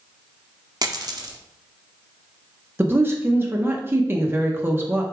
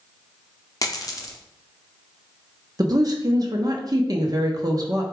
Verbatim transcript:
The Blueskins were not keeping a very close watch